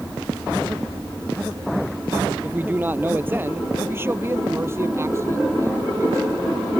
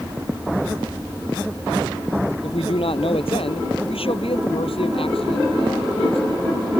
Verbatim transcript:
If we do not know its end, we shall be at the mercy of absolute.